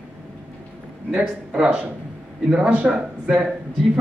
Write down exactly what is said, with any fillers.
Next, Russia. In Russia, the different